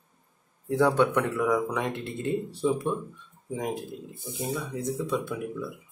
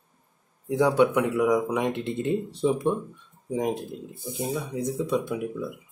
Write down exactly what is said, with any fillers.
இதான் பர்பெண்டிகுலராக இருக்கும் ninety degree. So இப்போ ninety டிகிரி ஓகேங்களா, இதுக்கு பர்பெண்டிகுலர்.